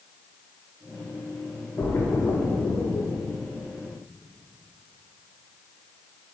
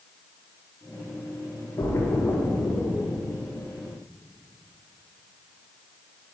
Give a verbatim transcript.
(no speech)